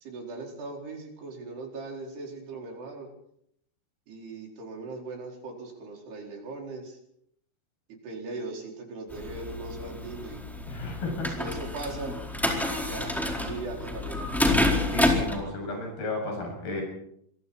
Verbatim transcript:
si nos da el estado físico, si no nos da ese síndrome raro, y tomarme unas buenas fotos con los frailejones y pedirle a Diosito que nos deje ver un oso andino. Si eso pasa, ya, ya, ya, ya, ya. No, seguramente va a pasar. Eh,